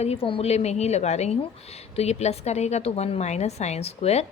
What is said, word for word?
ही फॉर्मूले में ही लगा रही हूँ। तो ये प्लस का रहेगा तो वन माइनस साइन स्क्वायर